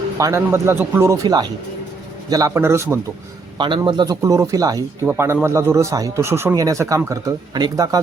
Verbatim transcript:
पानांमधला जो क्लोरोफिल आहे, ज्याला आपण रस म्हणतो, पानांमधला जो क्लोरोफिल आहे किंवा पानांमधला जो रस आहे तो शोषून घेण्याचं काम करतं आणि एकदा का